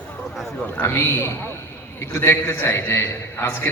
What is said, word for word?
আমি একটু দেখতে চাই যে আজকে